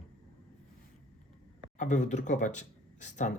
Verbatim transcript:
Aby wydrukować stan